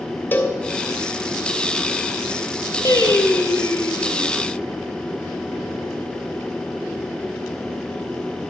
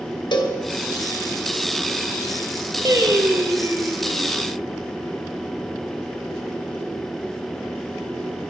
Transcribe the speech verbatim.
(no speech)